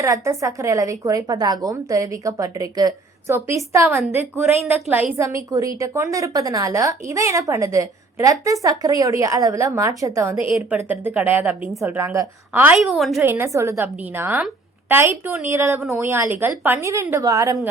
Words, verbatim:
ரத்த சர்க்கரை அளவை குறைப்பதாகவும் தெரிவிக்கப்பட்டிருக்கு. ஸோ பிஸ்தா வந்து குறைந்த கிளைசமிக் குறியீட்டை கொண்டு இருப்பதனால இவை என்ன பண்ணுது, ரத்த சர்க்கரையோடைய அளவுல மாற்றத்தை வந்து ஏற்படுத்துறது கிடையாது அப்படின்னு சொல்றாங்க. ஆய்வு ஒன்று என்ன சொல்லுது அப்படின்னா, டைப் டூ நீரிழிவு நோயாளிகள் பன்னிரெண்டு வாரங்கள்